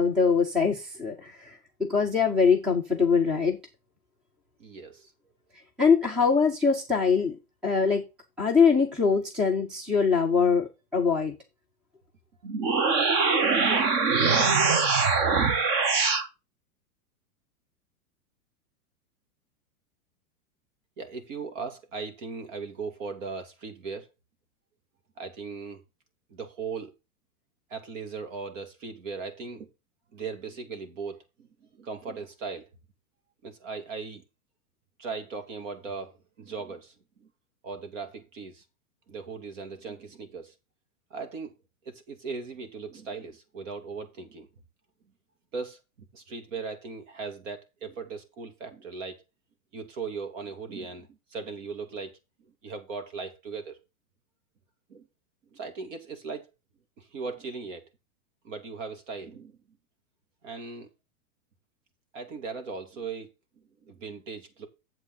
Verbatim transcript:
the oversize because they are very comfortable, right? Yes. And how has your style, uh, like, are there any clothes trends you love or avoid? Yeah, if you ask, I think I will go for the streetwear. I think the whole athleisure or the streetwear, I think they're basically both comfort and style. Means I, I try talking about the joggers or the graphic tees, the hoodies and the chunky sneakers. I think it's it's easy way to look stylish without overthinking. Plus, streetwear I think has that effortless cool factor. Like you throw your on a hoodie and suddenly you look like you have got life together. So I think it's it's like you are chilling yet, but you have a style. And I think there is also a vintage clo-